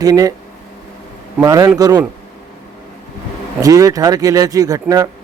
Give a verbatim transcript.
लाठीने मारहाण करून जीवे ठार केल्याची घटना